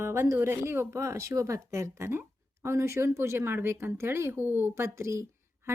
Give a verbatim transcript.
ಒಂದು ಊರಲ್ಲಿ ಒಬ್ಬ ಶಿವಭಕ್ತ ಇರ್ತಾನೆ. ಅವನು ಶಿವನ ಪೂಜೆ ಮಾಡ್ಬೇಕಂತೇಳಿ ಹೂವು, ಪತ್ರಿ,